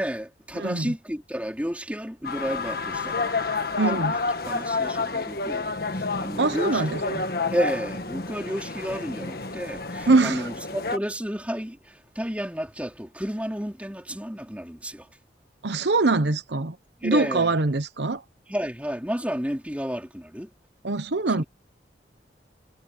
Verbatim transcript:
ね、正しいって言ったら良識あるドライバーとしたら、うん、あ、そうなんですか。ええ、僕は良識があるんじゃなくて、あのスタッドレスハイタイヤになっちゃうと車の運転がつまんなくなるんですよ。あ、そうなんですか。どう変わえるんですか？えはいはい。まずは燃費が悪くなる。あ、そうなん